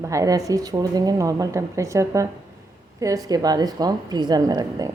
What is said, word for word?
बाहर ऐसे ही छोड़ देंगे नॉर्मल टेम्परेचर पर। फिर उसके बाद इसको हम फ्रीज़र में रख देंगे।